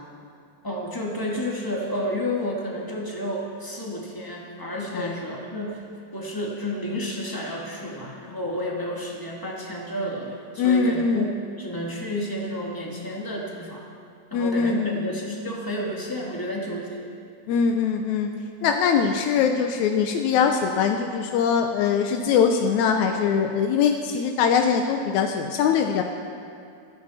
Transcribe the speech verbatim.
哦，就对，这就是呃，因为我可能就只有四五天，而且主要是我是就是临时想要去嘛，然后我也没有时间办签证了，所以感觉嗯只能去一些这种免签的地方，然后感觉嗯选择其实就很有限，我就在纠结。嗯嗯嗯，那那你是就是你是比较喜欢就是说呃是自由行呢，还是呃因为其实大家现在都比较喜相对比较